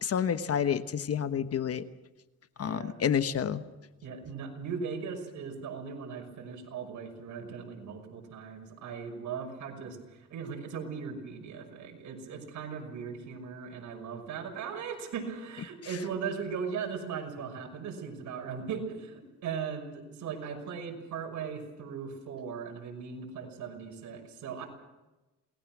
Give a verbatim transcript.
So I'm excited to see how they do it, um, in the show. Yeah, N New Vegas is the only one I've finished all the way through. I've done it, like, multiple times. I love how just again, it's like it's a weird media thing. It's it's kind of weird humor, and I love that about it. It's one of those where you go, "Yeah, this might as well happen. This seems about right." And so, like, I played partway through four, and I've been meaning to play seventy-six. So I